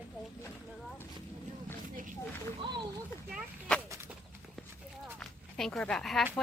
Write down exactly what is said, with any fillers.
Oh, look at that thing. I think we're about halfway.